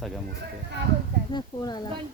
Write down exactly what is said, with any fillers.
सगळ्या मूर्त्या.